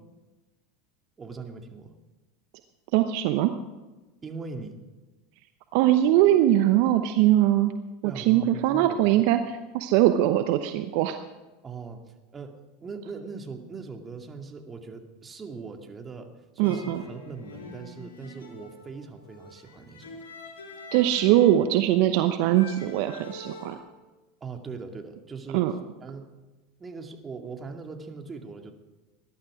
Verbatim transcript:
我不知道你有没有听过，叫什么？因为你，哦，因为你很好听啊，我对啊，很听过。好听，方大同应该他所有歌我都听过。哦，呃，那那那首那首歌算是我觉得是我觉得算是很嗯嗯，冷门，但是但是我非常非常喜欢的一首歌。对，十五就是那张专辑我也很喜欢。哦，对的对的，就是嗯，反正那个是我我反正那时候听的最多的就